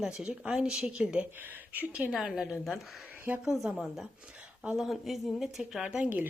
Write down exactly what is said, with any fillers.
açacak. Aynı şekilde şu kenarlarından yakın zamanda Allah'ın izniyle tekrardan gelir.